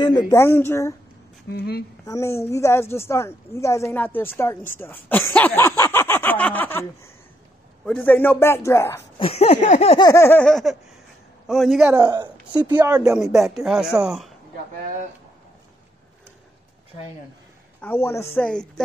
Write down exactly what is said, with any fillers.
In the danger. Mm-hmm. I mean, you guys just aren't. You guys ain't out there starting stuff. Try not to. Or just ain't no backdraft. Yeah. Oh, and you got a C P R dummy back there. I yep. saw. You got that. Training. I want to say.